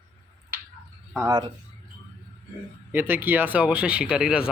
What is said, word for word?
আর এতে কি আছে অবশ্যই শিকারীরা